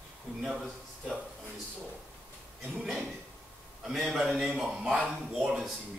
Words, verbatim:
who never stepped on his soil. And who named it? A man by the name of Martin Walden Senior